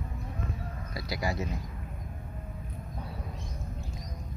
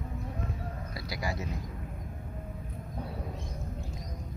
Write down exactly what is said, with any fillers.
Kita cek aja nih.